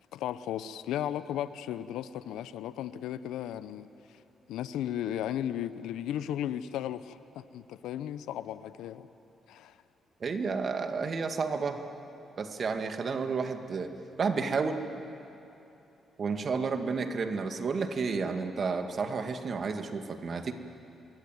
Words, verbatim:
القطاع الخاص ليها علاقة بقى بش- بدراستك، ملهاش علاقة، انت كده كده يعني. الناس اللي يعني اللي, بي... اللي بيجيله شغل بيشتغلوا انت فاهمني، صعبة الحكاية. هي هي صعبة، بس يعني خلينا نقول الواحد الواحد بيحاول، وإن شاء الله ربنا يكرمنا. بس بقول لك إيه، يعني أنت بصراحة وحشني وعايز أشوفك، ما هتيجي